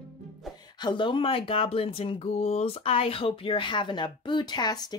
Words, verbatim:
Hello, my goblins and ghouls. I hope you're having a boo-tastic